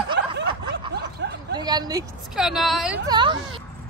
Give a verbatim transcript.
Digga, Nichtskönner, Alter.